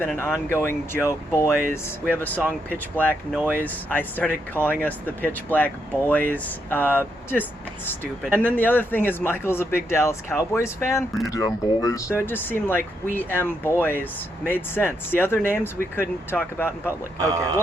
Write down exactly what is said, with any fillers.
been an ongoing joke. Boys, we have a song, Pitch Black Noise. I started calling us the Pitch Black Boys. Uh, just stupid. And then the other thing is Michael's a big Dallas Cowboys fan. We them boys. So it just seemed like We Em Boys made sense. The other names we couldn't talk about in public. Okay. Uh. Well